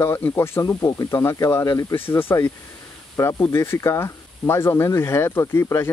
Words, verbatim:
está encostando um pouco. Então naquela área ali precisa sair para poder ficar mais ou menos reto aqui para a gente